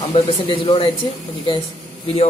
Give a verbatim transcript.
ஐம்பது percentage load ஆயிடுச்சு. Okay guys, video